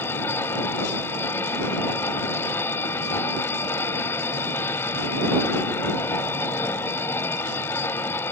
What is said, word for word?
(no speech)